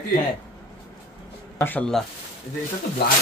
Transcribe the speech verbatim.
হ্যাঁ মাশাআল্লাহ। এটা তো ব্ল্যাক